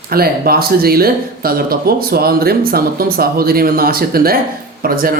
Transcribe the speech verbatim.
അല്ലേ? Bastille jail തകർത്തു. അപ്പോൾ സ്വാതന്ത്ര്യം, സമത്വം, സാഹോദര്യം എന്ന ആശയത്തിൻ്റെ പ്രചരണം